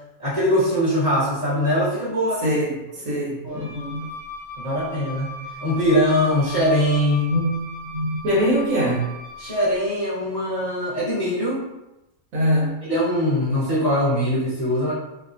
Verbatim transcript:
Aquele gostinho do churrasco, sabe? Nela fica boa. Sei, sei. Uhum. Vale a pena. Um pirão, um xerém. Xerém o que é? Xerém é uma... é de milho. É. Ele é um... não sei qual é o milho que se usa.